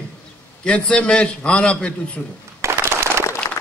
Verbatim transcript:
կեցե մեր հանրապետությունը։